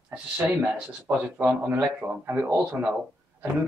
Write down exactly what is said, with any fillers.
That's the same as as a positron or an electron, and we also know a neutron